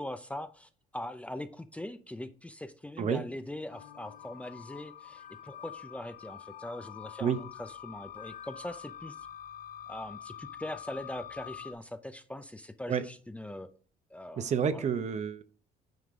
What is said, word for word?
à ça, à l à l'écouter, qu'il ait puisse s'exprimer, mais à Oui. l'aider à f à formaliser et pourquoi tu veux arrêter en fait? Ah, je voudrais faire un Oui. autre instrument et pour et comme ça, c'est plus, hem, c'est plus clair, ça l'aide à clarifier dans sa tête, je pense et c'est pas Ouais. juste une, heu, Mais c'est vrai hem, que